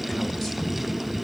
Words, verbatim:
helps.